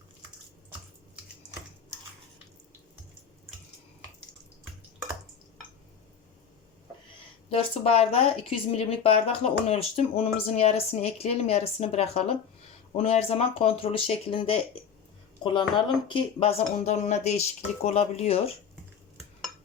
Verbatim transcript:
dört su bardağı iki yüz milimlik bardakla un ölçtüm. Unumuzun yarısını ekleyelim, yarısını bırakalım. Unu her zaman kontrollü şeklinde kullanalım ki bazen undan una değişiklik olabiliyor.